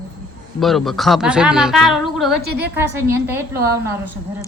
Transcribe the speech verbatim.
બરોબર ખાપું છે. આમાં કાળો લુગડો વચ્ચે દેખાશે ને અંતે એટલો આવનારો છે ભરત.